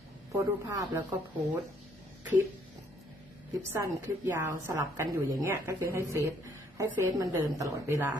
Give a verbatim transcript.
โพสต์รูปภาพแล้วก็โพสต์คลิปคลิปสั้นคลิปยาวสลับกันอยู่อย่างเงี้ยก็คือให้เฟซให้เฟซมันเดินตลอดเวลา